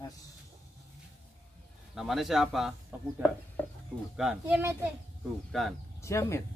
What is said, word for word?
Mas. Namanya siapa? Pemuda. Bukan. Jamet. Bukan. Jamet.